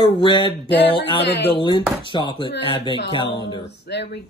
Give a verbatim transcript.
A red ball out of the Lindt chocolate red advent balls. calendar. There we go.